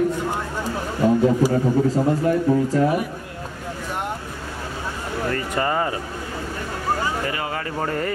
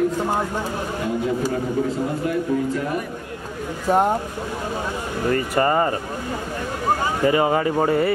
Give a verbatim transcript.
अंक पूर्ण ठकुरी समाजलाई दुई चार दुई चार फेरि अगाडि बढ्यो है।